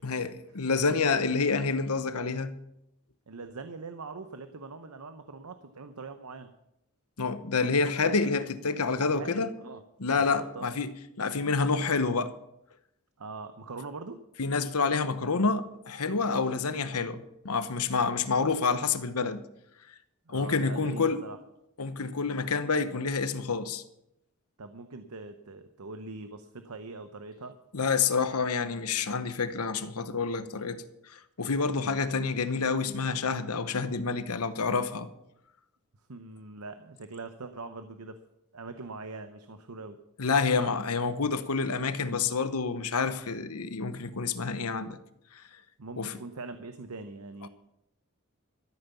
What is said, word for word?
هي- اللازانيا اللي هي انهي اللي انت قصدك عليها؟ اللازانيا اللي هي المعروفه، اللي هي بتبقى نوع من انواع المكرونات وبتتعمل بطريقه معينه. نوع ده اللي هي الحادق اللي هي بتتاكل على الغدا الحادق، وكده؟ اه. لا بالظبط لا، ما اه. في، لا في منها نوع حلو بقى. اه مكرونه برضو. في ناس بتقول عليها مكرونة حلوة أو لازانيا حلوة، ما أعرف- مش مع مش معروفة على حسب البلد. اه ممكن لا يكون غريبه كل الصراحه. ممكن كل مكان بقى يكون ليها اسم خاص. طب ممكن ت... ت... تقول لي وصفتها ايه او طريقتها؟ لا الصراحة يعني مش عندي فكرة عشان خاطر أقول لك طريقتها. وفي برضو حاجة تانية جميلة أوي اسمها شهد أو شهد الملكة لو تعرفها. لا شكلها اختراع برضو كده في اماكن معينه مش مشهوره قوي. لا هي مع... هي موجودة في كل الأماكن، بس برضو مش عارف ممكن يكون اسمها إيه عندك. ممكن وفي... تكون فعلا باسم تاني يعني.